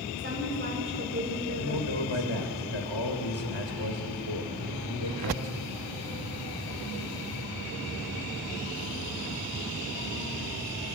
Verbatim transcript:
We'll go by that, that all these as was before.